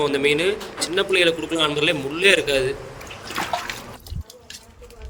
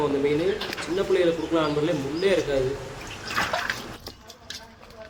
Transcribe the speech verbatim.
இந்த மீன் சின்ன பிள்ளைகளை கொடுக்கலாம் நண்பர்களே, முள்ளே இருக்காது.